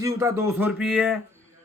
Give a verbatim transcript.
ਜੀ ਉਹ ਤਾਂ ਦੋ ਸੌ ਰੁਪਏ ਹੈ।